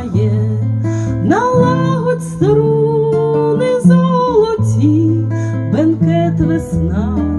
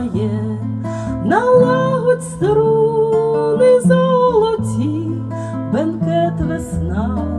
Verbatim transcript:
Налагодь струни золоті, бенкет весна.